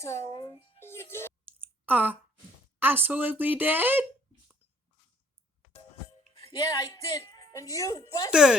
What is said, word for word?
Uh, absolutely did? Yeah, I did. And you busted.